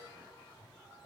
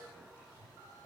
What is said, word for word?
(no speech)